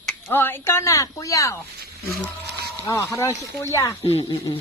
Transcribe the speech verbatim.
Oh, ikaw na, kuya. Oh, oh harang si kuya. Mm, mm, mm.